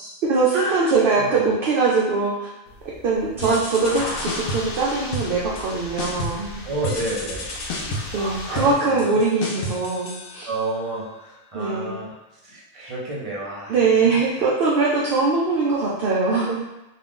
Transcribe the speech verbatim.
그래서 순간 제가 약간 욱해 가지고 약간 저한테 저도 솔직히 급해서 짜증을 한번 내봤거든요. 어 네네. 네. 그만큼 몰입이 돼서. 어. 네. 아 그렇겠네요. 아. 네. 그것도 그래도 좋은 방법인 것 같아요.